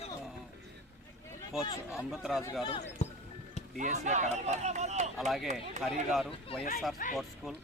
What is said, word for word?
coach Amrutharaju గారు, DSA Kadapa, అలాగే హరి గారు, వైఎస్ఆర్ స్పోర్ట్స్ స్కూల్